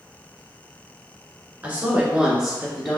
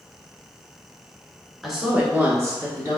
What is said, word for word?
I saw at once that the